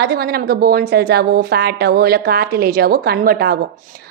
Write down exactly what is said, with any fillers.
அது வந்து நமக்கு போன் செல்ஸாவோ ஃபேட்டாவோ இல்லை கார்டிலேஜாவோ கன்வெர்ட் ஆகும்.